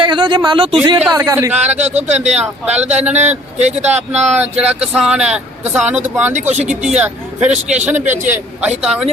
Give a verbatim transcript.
ਦੇਖਦੇ ਹੋ ਜੇ ਮੰਨ ਲਓ ਤੁਸੀਂ ਹੜਤਾਲ ਕਰ ਲਈ ਸਰਕਾਰ ਅੱਗੇ ਕਿਉਂ ਕਹਿੰਦੇ ਆ ਪਹਿਲਾਂ ਤਾਂ ਇਹਨਾਂ ਨੇ ਕੀ ਕੀਤਾ ਆਪਣਾ ਜਿਹੜਾ ਕਿਸਾਨ ਹੈ ਕਿਸਾਨ ਨੂੰ ਦਬਾਉਣ ਦੀ ਕੋਸ਼ਿਸ਼ ਕੀਤੀ ਹੈ ਫਿਰ ਸਟੇਸ਼ਨ ਵੇਚੇ ਅਸੀਂ ਤਾਂ